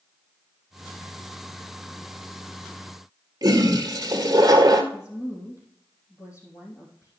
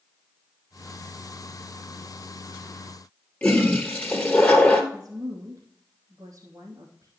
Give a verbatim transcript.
His mood was one of